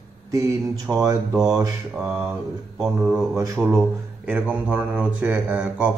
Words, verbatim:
তিন ছয় দশ পনেরো বা ষোলো এরকম ধরনের হচ্ছে কফ